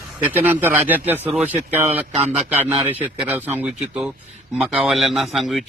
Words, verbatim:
त्याच्यानंतर राज्यातल्या सर्व शेतकऱ्याला कांदा काढणाऱ्या शेतकऱ्याला सांगू इच्छितो, मकावाल्यांना सांगू इच्छितो